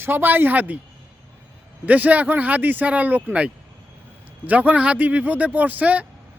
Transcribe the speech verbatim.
সবাই হাদি, দেশে এখন হাদি ছাড়া লোক নাই। যখন হাদি বিপদে পড়ছে